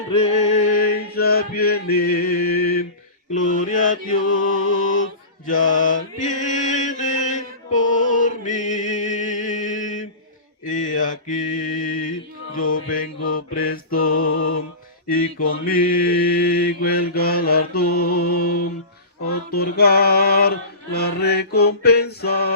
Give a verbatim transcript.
Reigns of your name, gloria a Dios, ya viene por mí. Y aquí yo vengo presto, y conmigo el galardón, otorgar la recompensa.